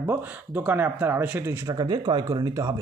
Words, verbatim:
দোকানে আপনার আড়াইশো তিনশো টাকা দিয়ে ক্রয় করে নিতে হবে।